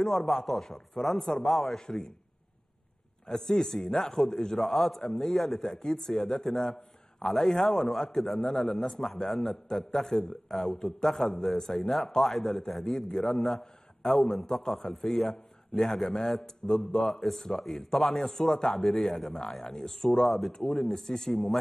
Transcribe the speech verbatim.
ألفين وأربعتاشر فرنسا أربعة وعشرين السيسي نأخذ إجراءات أمنية لتأكيد سيادتنا عليها ونؤكد أننا لن نسمح بأن تتخذ أو تتخذ سيناء قاعدة لتهديد جيراننا أو منطقة خلفية لهجمات ضد إسرائيل. طبعا هي الصورة تعبيرية يا جماعة، يعني الصورة بتقول أن السيسي ممثل